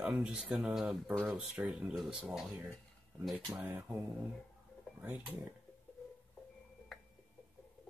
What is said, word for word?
I'm just gonna burrow straight into this wall here and make my home right here.